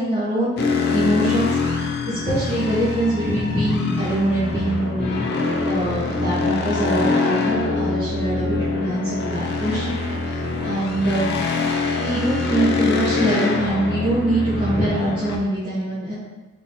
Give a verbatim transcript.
in our own emotions, especially the difference between being alone and being lonely. Uh, that matters a lot. I shared a beautiful answer to that question. And uh, we don't need to rush level and we don't need to compare our journey with anyone else.